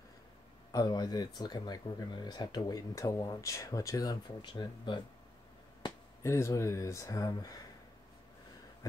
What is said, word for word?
Otherwise, it's looking like we're going to just have to wait until launch, which is unfortunate, but it is what it is. Um,